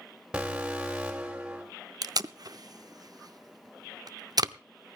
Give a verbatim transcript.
(no speech)